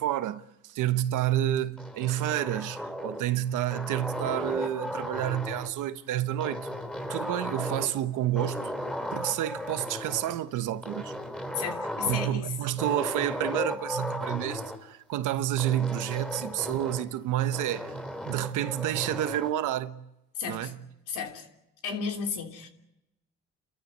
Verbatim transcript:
fora, ter de estar uh, em feiras, ou tem de estar, ter de estar uh, a trabalhar até às oito, dez da noite, tudo bem, eu faço-o com gosto, porque sei que posso descansar noutras alturas. Certo, isso é isso. Mas tu, foi a primeira coisa que aprendeste quando estavas a gerir projetos e pessoas e tudo mais, é, de repente deixa de haver um horário. Certo, não é? Certo. É mesmo assim.